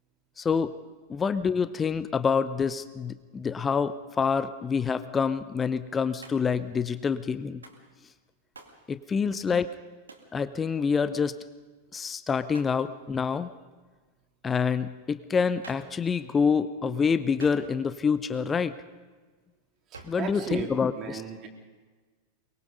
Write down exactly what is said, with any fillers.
So, what do you think about this? d- d- How far we have come when it comes to like digital gaming? It feels like I think we are just starting out now, and it can actually go a way bigger in the future, right? What do you think Absolutely, about this? man.